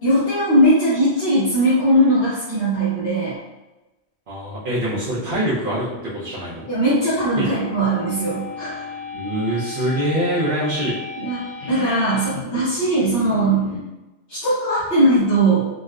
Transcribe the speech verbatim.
予定をめっちゃぎっちり詰め込むのが好きなタイプで。ああ、え、でもそれ体力あるってことじゃないの？いや、めっちゃ多分体力はあるんですよ。うー、すげえ、羨ましい。いや、だから、そだし、その、人と会ってないと